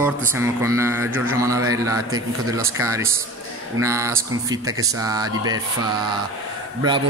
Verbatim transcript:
Siamo con Giorgio Manavella, tecnico dell'Ascaris, una sconfitta che sa di beffa. Bravo